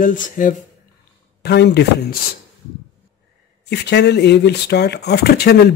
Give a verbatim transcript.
channels have time difference. If channel A will start after channel